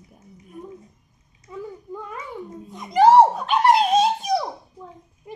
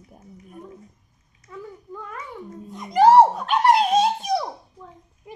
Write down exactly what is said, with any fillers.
Aman, mau ayam. No, I'm gonna hit you. Why?